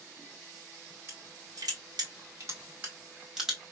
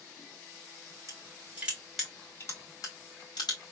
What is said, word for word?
(no speech)